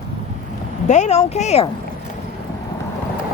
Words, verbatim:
They don't care.